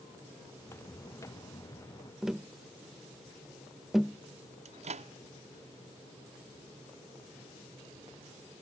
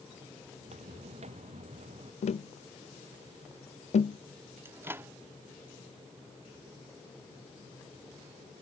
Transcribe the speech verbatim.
(no speech)